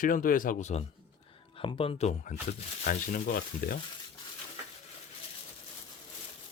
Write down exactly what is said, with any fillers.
칠 년도에 사고선 한 번도 안, 뜯, 안 쉬는 것 같은데요.